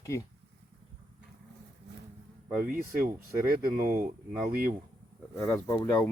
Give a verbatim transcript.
повісив, всередину налив, розбавляв